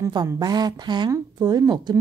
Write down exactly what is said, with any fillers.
trong vòng ba tháng với một cái